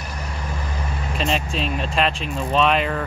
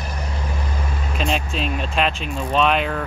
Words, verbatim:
connecting, attaching the wire